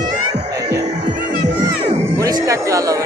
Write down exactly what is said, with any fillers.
পরিষ্কার জল হবে।